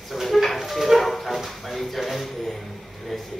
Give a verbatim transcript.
สวัสดีครับชื่อท็อปครับวันนี้จะเล่นเพลงเลสิ